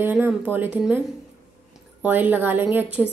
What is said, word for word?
है ना, हम पॉलीथिन में ऑयल लगा लेंगे अच्छे से।